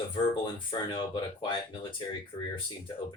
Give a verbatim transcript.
The verbal inferno, but a quiet military career seemed to open